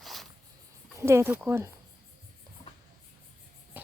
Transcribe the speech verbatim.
เด้ทุกคน